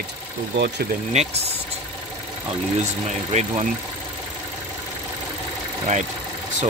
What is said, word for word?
To go to the next, I'll use my red one. Right, so